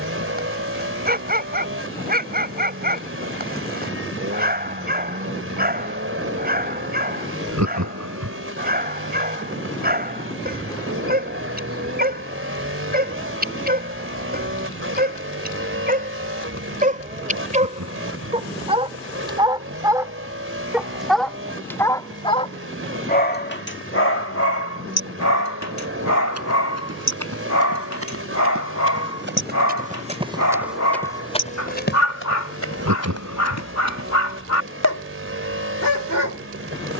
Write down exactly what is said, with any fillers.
(no speech)